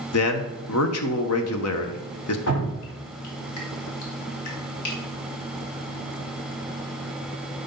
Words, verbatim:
then virtual regularity is